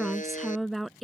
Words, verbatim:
guys have about